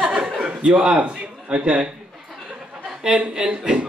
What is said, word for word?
Your ab. Okay. And and